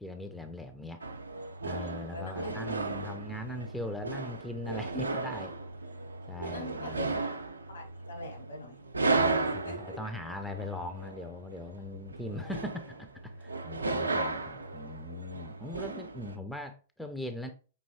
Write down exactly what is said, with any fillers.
พีระมิดแหลมๆเนี้ยเออแล้วก็นั่งทำงานนั่งชิลแล้วนั่งกินอะไรก็ได้ใช่จะแหลมไปหน่อยต้องหาอะไรไปลองนะเดี๋ยวเดี๋ยวมันทิ่มแล้วผมว่าเริ่มเย็นแล้ว